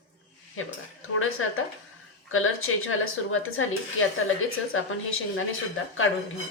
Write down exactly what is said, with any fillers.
हे बघा थोडंसं आता कलर चेंज व्हायला सुरुवात झाली की आता लगेचच आपण हे शेंगदाणे सुद्धा काढून घेऊया.